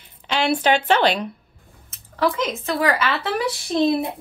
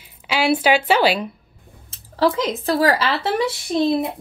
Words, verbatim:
and start sewing. Okay, so we're at the machine